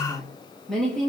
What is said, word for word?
Many things